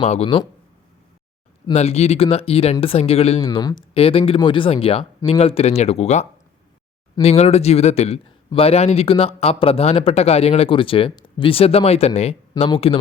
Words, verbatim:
ആകുന്നു. നൽകിയിരിക്കുന്ന ഈ രണ്ട് സംഖ്യകളിൽ നിന്നും ഏതെങ്കിലും ഒരു സംഖ്യ നിങ്ങൾ തിരഞ്ഞെടുക്കുക. നിങ്ങളുടെ ജീവിതത്തിൽ വരാനിരിക്കുന്ന ആ പ്രധാനപ്പെട്ട കാര്യങ്ങളെക്കുറിച്ച് വിശദമായി തന്നെ നമുക്കിന്ന്